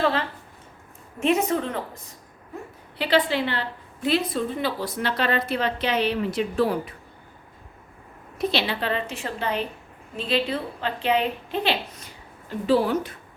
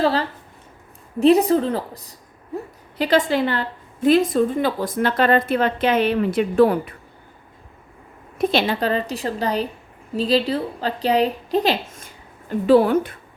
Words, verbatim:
बघा, धीर सोडू नकोस. हे कसं येणार? धीर सोडू नकोस. नकारार्थी वाक्य आहे म्हणजे डोंट. ठीक आहे, नकारार्थी शब्द आहे, निगेटिव्ह वाक्य आहे. ठीक आहे, डोंट